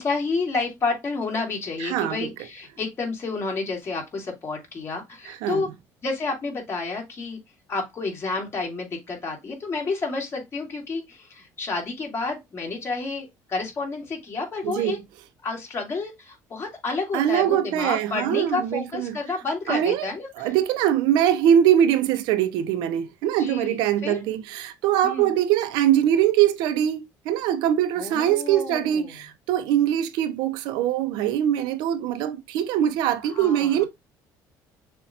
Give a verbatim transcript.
ऐसा ही life partner होना भी चाहिए कि हाँ, भई बिल्कुल। एकदम से उन्होंने जैसे आपको सपोर्ट किया। तो हाँ। जैसे आपने बताया कि आपको एग्ज़ाम टाइम में दिक्कत आती है, तो मैं भी समझ सकती हूँ क्योंकि शादी के बाद मैंने चाहे कॉरेस्पॉन्डेंस से किया पर वो जी। एक अ, स्ट्रगल बहुत अलग होता है, अलग वो होता दिमाग है, पढ़ने का हाँ, बिल्कुल। फ़ोकस करना बंद कर अरे देता है ना। अ, देखिए ना मैं हिंदी मीडियम से स्टडी की थी मैंने, है ना? जो मेरी जी, टेंथ तक फिर? थी। तो आप वो हुँ। देखिए ना इंजीनियरिंग की स्टडी, है ना? कंप्यूटर साइंस की स्टडी, ओह! तो इंग्लिश की बुक्स ओह भाई मैंने तो मतलब ठीक है मुझे आती थी, मैं ये हाँ।